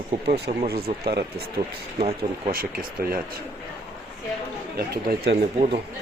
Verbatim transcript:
Купився, можу затаритись тут, навіть вон кошики стоять. Я туди йти не буду.